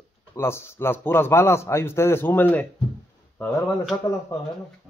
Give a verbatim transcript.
las, las puras balas. Ahí ustedes súmenle. A ver, vale, sácalas para verlo.